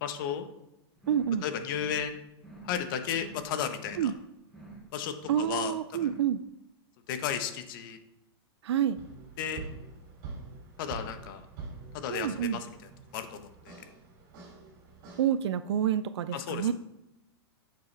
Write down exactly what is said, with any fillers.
場所、うんうん。例えば入園入るだけはタダみたいなうん。場所とあかは、あ、多分、うんうん。でかい敷地はい。で、ただなんか、ただで遊べうんうん。ますみたいなとこもあると思うんで、大きな公園とかでまあ、すかね？そうです。